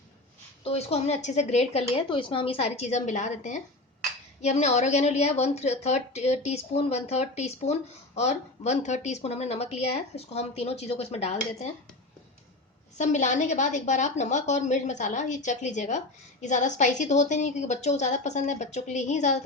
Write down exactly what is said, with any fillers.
तो इसको हमने अच्छे से ग्रेट कर लिया है, तो इसमें हम ये सारी चीज़ें हम मिला देते हैं। ये हमने ऑरिगेनो लिया है one third tea spoon, one third tea spoon और वन थर्ड टी स्पून हमने नमक लिया है। इसको हम तीनों चीज़ों को इसमें डाल देते हैं। सब मिलाने के बाद एक बार आप नमक और मिर्च मसाला ये चख लीजिएगा। ये ज़्यादा स्पाइसी तो होते नहीं क्योंकि बच्चों को ज़्यादा पसंद है, बच्चों के लिए ही ज़्यादा